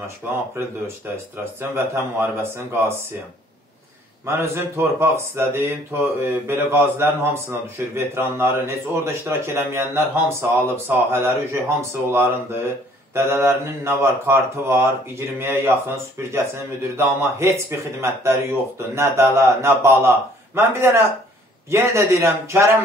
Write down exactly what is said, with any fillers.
Aşqılan aprel döyüşdə iştirakçıyam, Vətən müharibəsinin qazisiyəm. Mən özüm torpaq istədim, to, e, belə qazilərin hamısına düşür, veteranları, necə orada iştirak eləməyənlər hamısı alıb sahələri, ücü, hamısı onlarındır. Dədələrinin nə var, kartı var, iyirmiyə yaxın süpürgəsinin müdürüdür, amma heç bir xidmətləri yoxdur, nə dələ, nə bala. Mən bir dənə, yenə də deyirəm, Kərəm